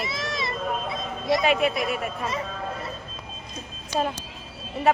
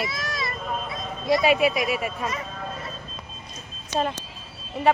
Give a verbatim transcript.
येत आहेत येत आहेत येत आहेत थांब चला